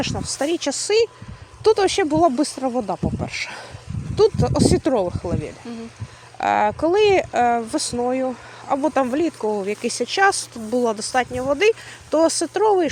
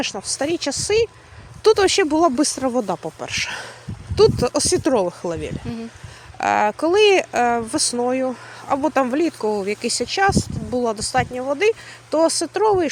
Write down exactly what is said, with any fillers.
В старі часи тут взагалі була бистра вода, по-перше. Тут освітролих ловили. Угу. Коли весною або там влітку в якийсь час тут було достатньо води, то осетровий